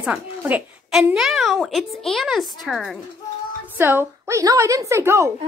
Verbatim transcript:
on. Okay, and now it's Anna's turn. So, wait, no, I didn't say go.